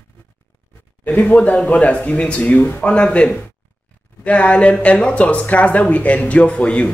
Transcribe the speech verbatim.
The people that God has given to you, honor them. There are a lot of scars that we endure for you.